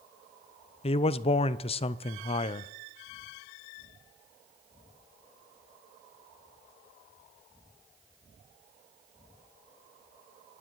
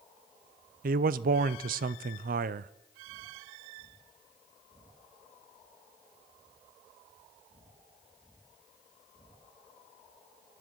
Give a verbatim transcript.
He was born to something higher.